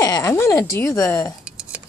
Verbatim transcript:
Yeah, I'm gonna do the